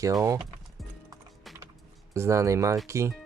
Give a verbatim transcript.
takiego znanej marki.